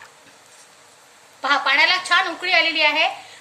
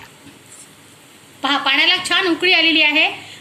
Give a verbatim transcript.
पहा पाण्याला छान उकळी आलेली आहे